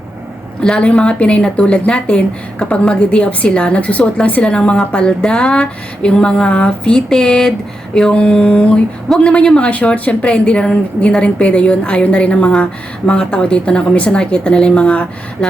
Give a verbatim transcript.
Lalo yung mga Pinay na tulad natin, kapag mag-day off sila, nagsusuot lang sila ng mga palda, yung mga fitted, yung, wag naman yung mga shorts, syempre hindi na, hindi na rin pwede yun, ayaw na rin ng mga, mga tao dito na kung minsan nakikita nila yung mga